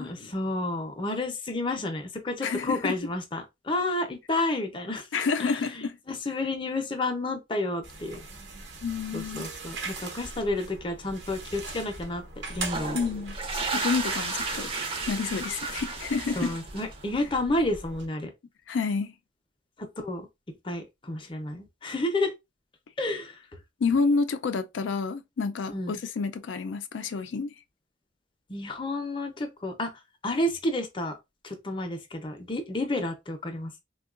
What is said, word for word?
そう、悪すぎましたね。そこはちょっと後悔しました。わあ、痛いみたいな。久しぶりに虫歯になったよっていう。そうそうそう。なんかお菓子食べるときはちゃんと気をつけなきゃなって。限度。ゴミとかもちょっとなりそうですよね。そう、意外と甘いですもんね、あれ。はい。砂糖いっぱいかもしれない。日本のチョコだったらなんかおすすめとかありますか、うん、商品で。日本のチョコ、あ、あれ好きでした。ちょっと前ですけど、リ、リベラってわかります？